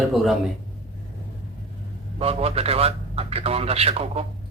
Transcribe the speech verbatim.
Programme में। बहुत बहुत धन्यवाद आपके तमाम दर्शकों को।